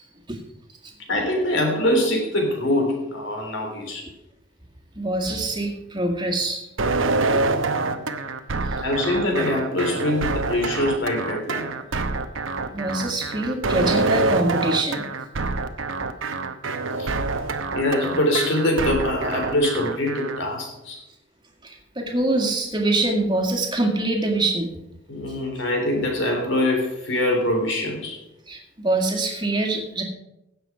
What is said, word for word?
I think the employees seek the growth uh, nowadays. Bosses seek progress. I was saying that the employees feel the pressures by deadline. Bosses feel pressured by competition. Yes, but still the com- uh, employees complete the tasks. But who's the vision? Bosses complete the vision. Mm, I think that's employee fear provisions. Bosses fear